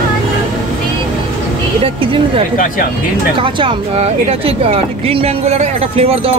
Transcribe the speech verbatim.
এটা কি জিনিস? কাঁচা আম। কাঁচা আম, এটা হচ্ছে গ্রিন ম্যাঙ্গোর একটা ফ্লেভার দেওয়া।